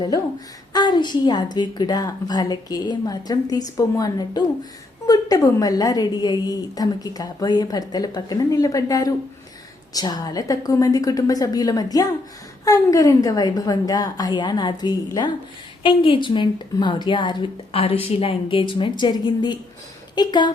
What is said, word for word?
ఆ ఋషి యాద్విక్ కూడా వాళ్ళకి మాత్రం తీసిపోము అన్నట్టు బుట్ట బొమ్మల్లా రెడీ అయ్యి తమకి కాబోయే భర్తల పక్కన నిలబడ్డారు. చాలా తక్కువ మంది కుటుంబ సభ్యుల మధ్య అంగరంగ వైభవంగా అయాన్ ఆద్విల ఎంగేజ్మెంట్, మౌర్య ఆ ఋషిల ఎంగేజ్మెంట్ జరిగింది. ఇక